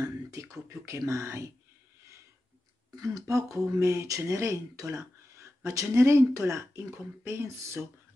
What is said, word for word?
romantico più che mai, un po' come Cenerentola, ma Cenerentola in compenso